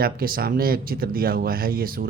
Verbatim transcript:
आपके सामने एक चित्र दिया हुआ है। ये सूरज